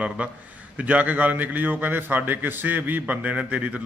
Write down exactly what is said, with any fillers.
ਕਰਦਾ ਤੇ ਜਾ ਕੇ ਗੱਲ ਨਿਕਲੀ ਉਹ ਕਹਿੰਦੇ ਸਾਡੇ ਕਿਸੇ ਵੀ ਬੰਦੇ ਨੇ ਤੇਰੀ